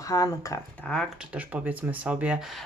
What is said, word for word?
kochanka, tak? Czy też powiedzmy sobie